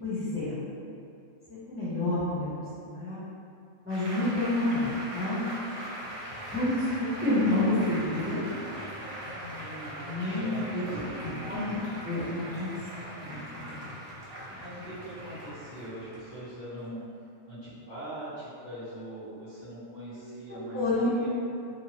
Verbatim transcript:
Pois é, seria melhor me aproximar, mas não perguntar, tá? Por isso que eu não seria, eh, nenhuma coisa que faça eu disso. Mas o que que aconteceu? As pessoas eram antipáticas ou você não conhecia mais Foram ninguém?